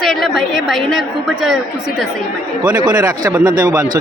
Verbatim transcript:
એટલે ભાઈ એ ભાઈને ખૂબ જ ખુશી થશે એ માટે. કોને કોને રક્ષાબંધન તમે બાંધશો?